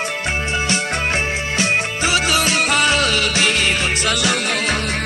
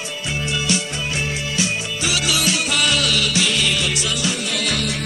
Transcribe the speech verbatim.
(no speech)